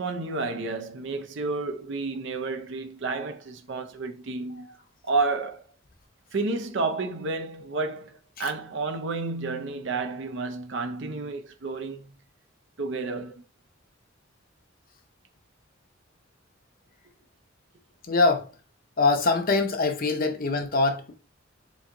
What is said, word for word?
on new ideas, make sure we never treat climate responsibility or finish topic with what an ongoing journey that we must continue exploring together. Yeah, uh, sometimes I feel that even thought